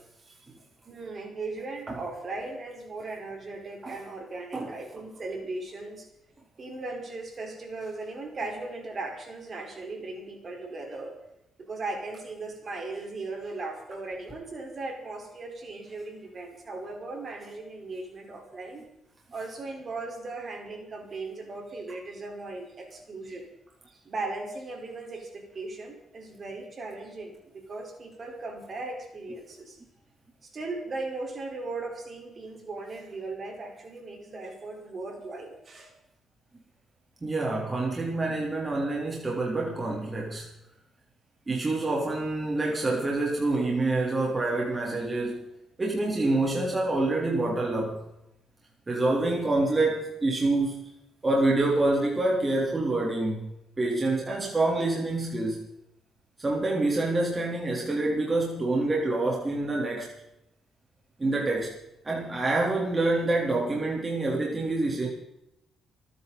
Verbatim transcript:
Hmm, engagement offline is more energetic and organic. I think celebrations, team lunches, festivals, and even casual interactions naturally bring people together because I can see the smiles, hear the laughter, and even sense the atmosphere change during events. However, managing engagement offline also involves the handling complaints about favoritism or exclusion. Balancing everyone's expectation is very challenging because people compare experiences. Still, the emotional reward of seeing teens bond in real life actually makes the effort worthwhile. Yeah, conflict management online is double but complex. Issues often like surfaces through emails or private messages, which means emotions are already bottled up. Resolving complex issues or video calls require careful wording, patience, and strong listening skills. Sometimes misunderstanding escalate because tone get lost in the next in the text. And I have learned that documenting everything is essen-